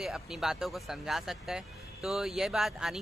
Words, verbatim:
अपनी बातों को समझा सकता है। तो ये बात आनी